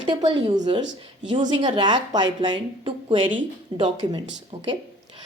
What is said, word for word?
multiple users using a RAG pipeline to query documents. Okay.